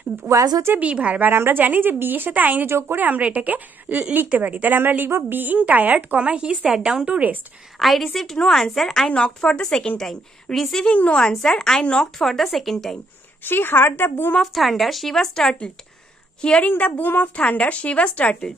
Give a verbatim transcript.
ওয়াজ হচ্ছে be verb, আর আমরা জানি যে বি এর সাথে আইএনজি যোগ করে আমরা এটাকে লিখতে পারি। তাহলে আমরা লিখবো being tired, comma he SAT down to rest. I received no answer, I knocked for the second time. Receiving no answer, I knocked for the second time. She heard the boom of thunder, she was startled. Hearing the boom of thunder, she was startled.